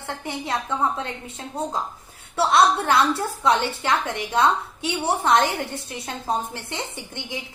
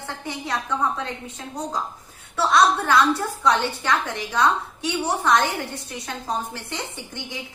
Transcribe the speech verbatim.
सकते हैं कि आपका वहां पर एडमिशन होगा। तो अब रामजस कॉलेज क्या करेगा कि वो सारे रजिस्ट्रेशन फॉर्म्स में से सेग्रीगेट